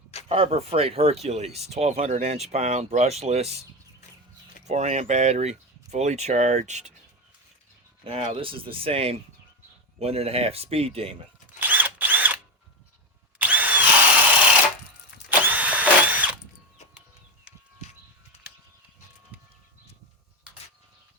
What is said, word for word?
Harbor Freight Hercules, twelve hundred inch pound, brushless, four amp battery, fully charged. Now this is the same one and a half Speed Demon.